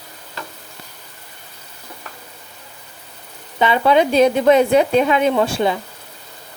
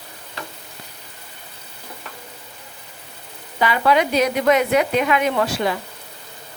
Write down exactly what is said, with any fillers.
তারপরে দিয়ে দিব এই যে তেহারি মশলা।